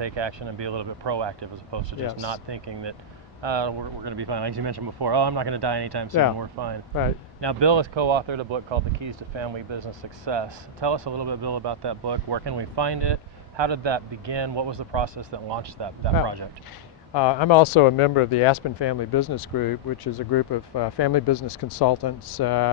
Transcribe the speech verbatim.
take action and be a little bit proactive as opposed to just yes. not thinking that uh, we're, we're going to be fine. Like you mentioned before, oh, I'm not going to die anytime soon, yeah. we're fine. Right. Now, Bill has co-authored a book called The Keys to Family Business Success. Tell us a little bit, Bill, about that book. Where can we find it? How did that begin? What was the process that launched that, that uh, project? Uh, I'm also a member of the Aspen Family Business Group, which is a group of uh, family business consultants uh,